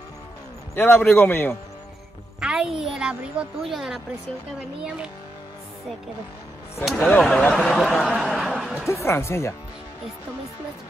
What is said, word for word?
¿Y el abrigo mío? Ay, el abrigo tuyo de la presión que veníamos se quedó. Se quedó, me va a tener que pagar. ¿Esto es Francia ya? Esto mismo es